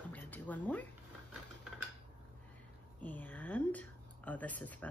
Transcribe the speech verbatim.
I'm gonna do one more. And, oh, this is fun.